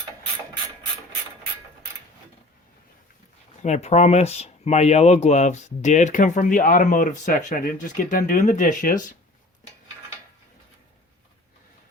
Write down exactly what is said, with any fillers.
And I promise my yellow gloves did come from the automotive section. I didn't just get done doing the dishes.